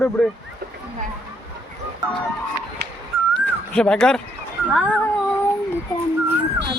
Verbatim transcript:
पुढे कसे बाय कर